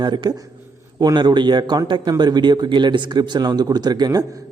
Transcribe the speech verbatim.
இருக்குது. ஓனருடைய contact number வீடியோக்கு கீழே டிஸ்கிரிப்ஷனில் வந்து கொடுத்துருக்கேங்க.